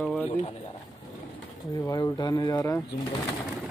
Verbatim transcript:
भाई उठाने जा रहा है।